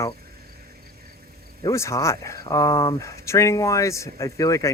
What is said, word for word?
It was hot. Um, training wise, I feel like I